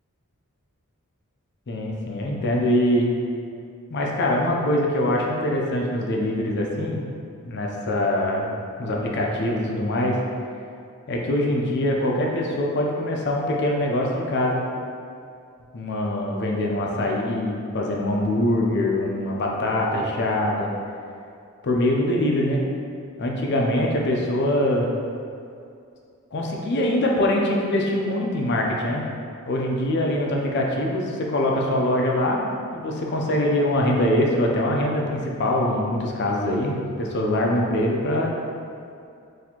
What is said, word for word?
Sim, sim, eu entendo. E, mas, cara, uma coisa que eu acho interessante nos deliveries assim, nessa, nos aplicativos e tudo mais, é que hoje em dia qualquer pessoa pode começar um pequeno negócio de casa, uma vendendo um açaí, fazendo um hambúrguer, uma batata recheada, por meio do delivery, né? Antigamente a pessoa conseguia ainda, porém tinha que investir muito em marketing, né? Hoje em dia, ali nos aplicativos, você coloca a sua loja lá e você consegue ali uma renda extra ou até uma renda principal, em muitos casos aí, pessoas largam o emprego para